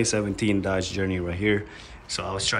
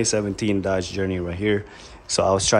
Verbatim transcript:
seventeen Dodge Journey right here. So I was trying